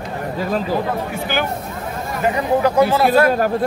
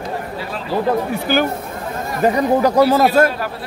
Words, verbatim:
দেখলাম স্কুলেও দেখেন গরুটা কয় মন আছে।